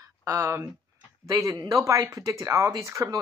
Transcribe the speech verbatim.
Um, they didn't, nobody predicted all these criminal